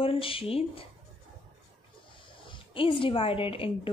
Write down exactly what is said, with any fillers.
Oral sheath is divided into